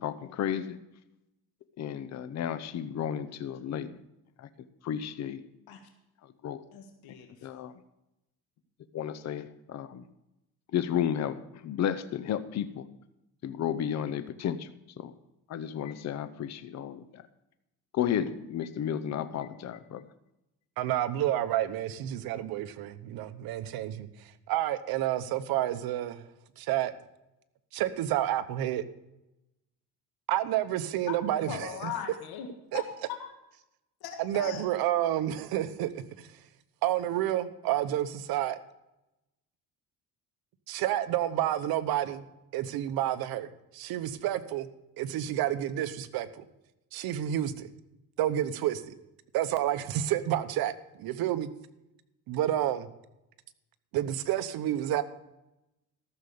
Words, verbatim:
talking crazy, and uh, now she's grown into a lady. I can appreciate her growth. That's beautiful. And, uh, I want to say um, this room have blessed and helped people to grow beyond their potential. So I just want to say I appreciate all of that. Go ahead, Mister Milton. I apologize, brother. Oh, no, Blue all right, man. She just got a boyfriend, you know, man changing. All right, and uh, so far as uh, chat, check this out, Applehead. I never seen nobody. I never, um, on the real, all jokes aside, chat don't bother nobody until you bother her. She respectful until she got to get disrespectful. She from Houston. Don't get it twisted. That's all I got to say about chat. You feel me? But um, the discussion we was at.